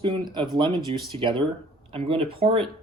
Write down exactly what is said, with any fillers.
spoon of lemon juice together. I'm going to pour it